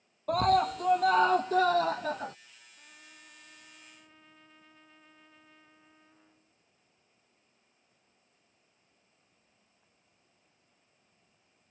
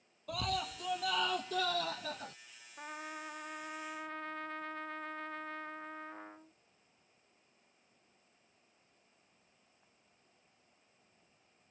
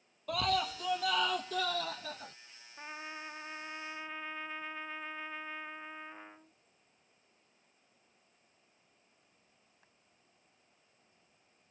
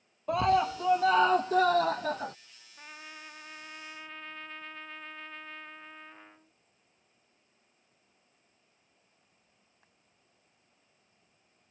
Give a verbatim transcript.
Vai, astronauta!